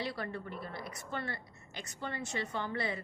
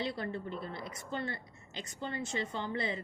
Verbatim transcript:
Value கண்டுபிடிக்கணும். எக்ஸ்போன exponential ஃபார்மில் இருக்கு.